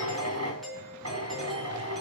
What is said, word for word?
(no speech)